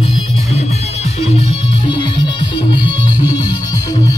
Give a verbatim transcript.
(no speech)